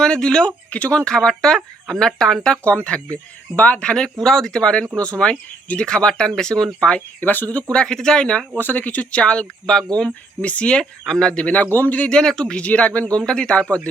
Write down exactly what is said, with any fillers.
মানে দিলেও কিছুক্ষণ খাবারটা আপনার টানটা কম থাকবে। বা ধানের কুড়াও দিতে পারেন কোনো সময় যদি খাবার টান বেশিক্ষণ পায়। এবার শুধু তো কুড়া খেতে চায় না, ওর সাথে কিছু চাল বা গম মিশিয়ে আপনার দেবেন। আর গম যদি দেন একটু ভিজিয়ে রাখবেন গমটা দিয়ে তারপর দেবেন।